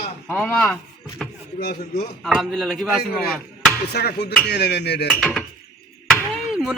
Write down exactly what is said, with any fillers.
মামা কি আছেন গো? আলহামদুলিল্লাহ। কি আছেন মামা? এ টাকা কোন দিকে এলেন?